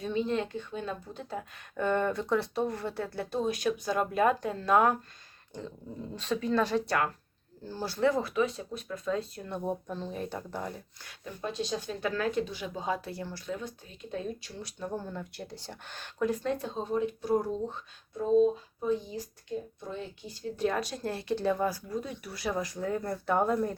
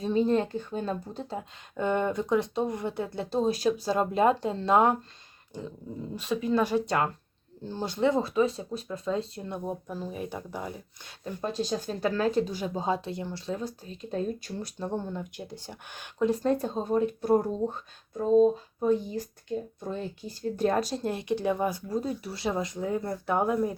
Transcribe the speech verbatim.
вміння, яких ви набудете, використовувати для того, щоб заробляти на собі на життя. Можливо, хтось якусь професію нову опанує і так далі. Тим паче, зараз в інтернеті дуже багато є можливостей, які дають чомусь новому навчитися. Колісниця говорить про рух, про поїздки, про якісь відрядження, які для вас будуть дуже важливими, вдалими.